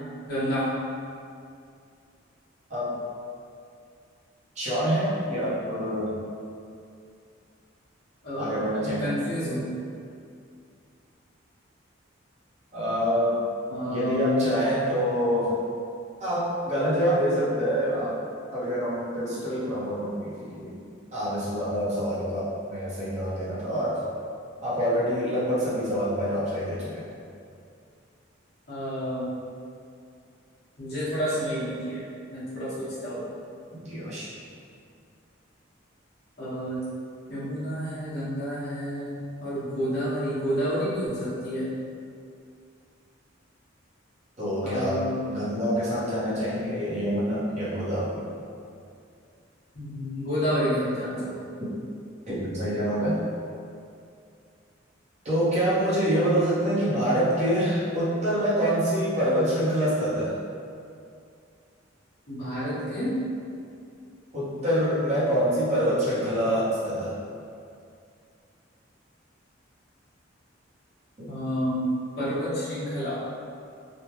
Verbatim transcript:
Good luck. Uh, Sure. Yeah. Uh, Ada Uh, pertanyaan. confusing. Uh, यदि आप चाहें तो आप गलत जवाब दे सकते हैं आप, अगर हम फिर स्टिल प्रॉपर होंगे कि आप इस अ, सवालों का आपने सही जवाब देना था, और आप ऑलरेडी लगभग सभी सवालों का जवाब सही दे चुके हैं। uh, मुझे थोड़ा समय दीजिए, मैं थोड़ा सोचता हूँ। जी अवश्य। uh, यमुना है, गंगा है और गोदावरी। गोदावरी नहीं हो सकती है। तो क्या आप uh, गंगा के साथ जाना चाहेंगे या यमुना या गोदावरी? गोदावरी के साथ जाना चाहूंगा। बिल्कुल सही जवाब है। तो क्या आप मुझे ये बता सकते हैं कि भारत के उत्तर में कौन सी पर्वत श्रृंखला स्थित है? भारत के उत्तर में कौन सी पर्वत श्रृंखला स्थित है? अ, पर्वत श्रृंखला